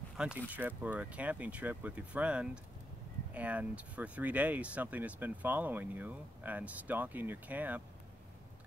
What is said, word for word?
hunting trip or a camping trip with your friend, and for three days something has been following you and stalking your camp,